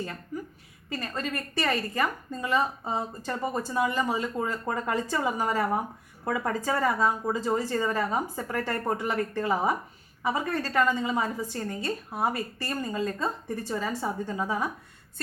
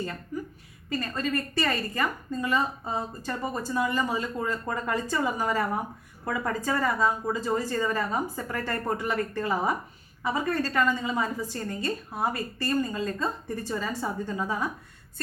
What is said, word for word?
ചെയ്യാം. പിന്നെ ഒരു വ്യക്തിയായിരിക്കാം, നിങ്ങൾ ചിലപ്പോൾ കൊച്ചുനാളിൽ മുതൽ കൂടെ കൂടെ കളിച്ച് വളർന്നവരാവാം, കൂടെ പഠിച്ചവരാകാം, കൂടെ ജോലി ചെയ്തവരാകാം, സെപ്പറേറ്റ് ആയി പോയിട്ടുള്ള വ്യക്തികളാവാം. അവർക്ക് വേണ്ടിയിട്ടാണ് നിങ്ങൾ മാനിഫെസ്റ്റ് ചെയ്യുന്നതെങ്കിൽ ആ വ്യക്തിയും നിങ്ങളിലേക്ക് തിരിച്ചു വരാൻ സാധ്യതയുണ്ട്. അതാണ്